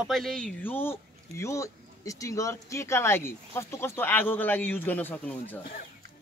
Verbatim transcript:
तपाईले यो यो स्टिंगर के का लागि कस्तो कस्तो आगोको लागि युज गर्न सक्नुहुन्छ